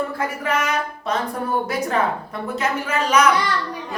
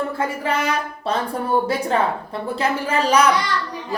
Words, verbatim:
खरीद रहा, पाँच सौ में वो बेच रहा, तो हमको क्या मिल रहा है? लाभ।